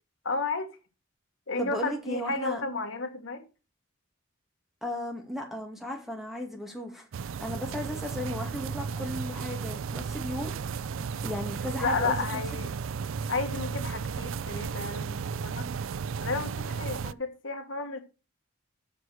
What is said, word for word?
اه عادي. طب يعني بقول مثلا لك ايه، في حاجة مثلا واحنا معينة في دماغك؟ أم لا مش عارفه، انا عايزه بشوف. انا بس عايزه اسال ثانيه، واحنا نطلع كل حاجه في نفس اليوم؟ يعني كذا لا حاجه لا، قصدي في نفس اليوم؟ يعني عادي ممكن حاجتين. آه، مثلا غالبا مش حاجة، شركات السياحة فاهمة